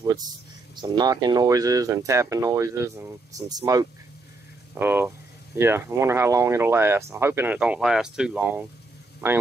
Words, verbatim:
with some knocking noises and tapping noises and some smoke. Uh, yeah, I wonder how long it'll last. I'm hoping it don't last too long.